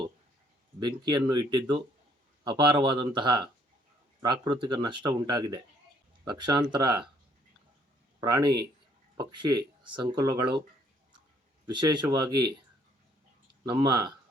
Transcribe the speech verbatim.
ಬೆಂಕಿಯನ್ನು ಇಟ್ಟಿದ್ದು ಅಪಾರವಾದಂತಹ ಪ್ರಾಕೃತಿಕ ನಷ್ಟ ಉಂಟಾಗಿದೆ. ಲಕ್ಷಾಂತರ ಪ್ರಾಣಿ ಪಕ್ಷಿ ಸಂಕುಲಗಳು, ವಿಶೇಷವಾಗಿ ನಮ್ಮ